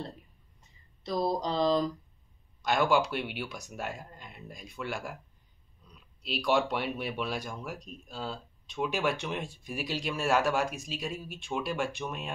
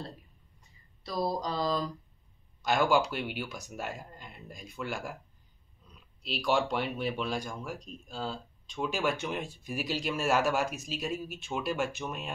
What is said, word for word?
लगे। तो I hope आपको ये वीडियो पसंद आया एंड हेल्पफुल लगा। एक और पॉइंट मैं बोलना चाहूँगा कि uh, छोटे बच्चों में फिजिकल की हमने ज़्यादा बात इसलिए करी क्योंकि छोटे बच्चों में या